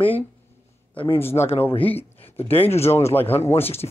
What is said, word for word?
I mean, that means it's not going to overheat. The danger zone is like one sixty-five.